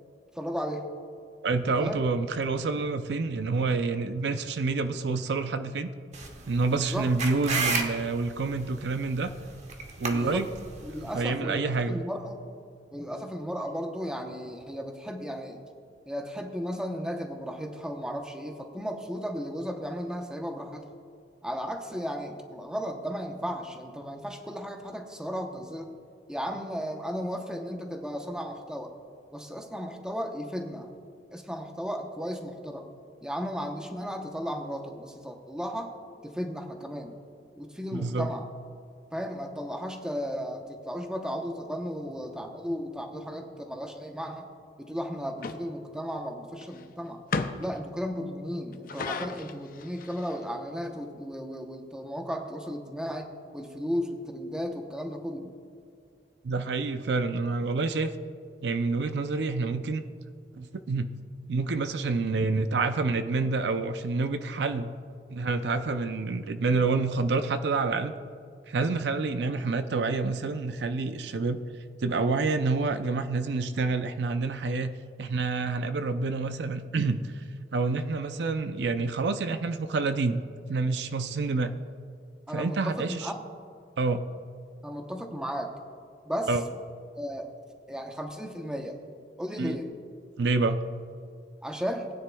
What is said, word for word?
اتفرجوا عليه. انت قلت فاهم. هو متخيل وصل فين؟ يعني هو يعني ادمان السوشيال ميديا، بص هو وصله لحد فين؟ ان هو بس عشان بالظبط. الفيوز وال- والكومنت والكلام من ده واللايك بالظبط للاسف. فيعمل اي وللاسف حاجه. المراه وللاسف المراه برضو يعني هي بتحب يعني هي تحب مثلا انها تبقى براحتها وما اعرفش ايه، فتكون مبسوطه باللي جوزها بيعمل انها سايبها براحتها. على عكس يعني غلط، ده ما ينفعش. انت ما ينفعش كل حاجه في حياتك تصورها وتنزلها. يا عم انا موافق ان انت تبقى صانع محتوى، بس اصنع محتوى يفيدنا، اصنع محتوى كويس محترم. يا عم ما عنديش مانع تطلع مراتك، بس تطلعها تفيدنا احنا كمان وتفيد بالظبط. المجتمع. فاهم؟ ما تطلعهاش ت- تطلعوش بقى تقعدوا تغنوا وتعملوا وتعملوا حاجات ملهاش أي معنى، بتقولوا احنا بنفيد المجتمع ما بنفيدش المجتمع. لا انتوا كده مدمنين، انتوا عارفين انتوا مدمنين الكاميرا والإعلانات ومواقع التواصل الاجتماعي والفلوس والترندات والكلام ده كله. ده حقيقي فعلا، انا والله شايف يعني من وجهة نظري احنا ممكن ممكن بس عشان نتعافى من الادمان ده، او عشان نوجد حل ان احنا نتعافى من الادمان اللي هو المخدرات حتى ده على الاقل، احنا لازم نخلي نعمل حملات توعية، مثلا نخلي الشباب تبقى واعية ان هو يا جماعة احنا لازم نشتغل، احنا عندنا حياة، احنا هنقابل ربنا مثلا او ان احنا مثلا يعني خلاص يعني احنا مش مخلدين، احنا مش مصاصين دماء، انا فانت متفق هتعيش. معاك. اه. انا متفق معاك بس اه. آه يعني خمسين في المية. قول لي مم. ليه. ليه بقى؟ عشان